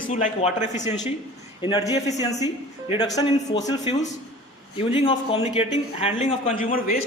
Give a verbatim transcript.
issue like water efficiency, energy efficiency, reduction in fossil fuels, using of communicating, handling of consumer waste,